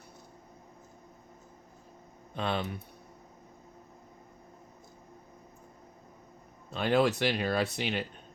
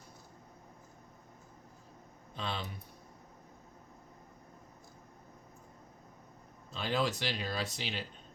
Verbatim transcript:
Um, I know it's in here. I've seen it.